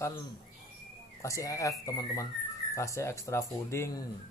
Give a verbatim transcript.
kan kasih E F teman-teman, kasih extra fooding.